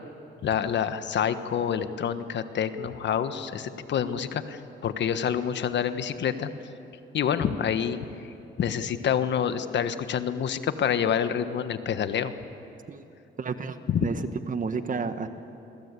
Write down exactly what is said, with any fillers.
la, la psycho, electrónica, techno, house, ese tipo de música, porque yo salgo mucho a andar en bicicleta y bueno, ahí necesita uno estar escuchando música para llevar el ritmo en el pedaleo. Creo que ese tipo de música